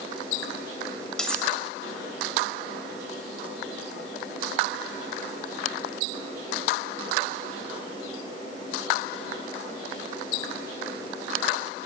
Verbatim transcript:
(no speech)